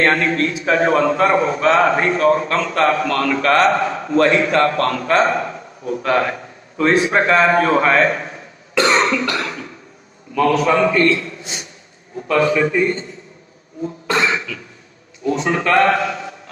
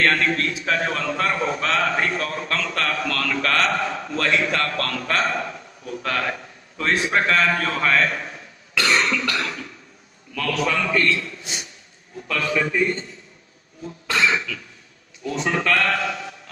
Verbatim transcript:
यानी बीच का जो अंतर होगा अधिक और कम तापमान का, वही तापांतर होता है। तो इस प्रकार जो है मौसम की उपस्थिति, उष्णता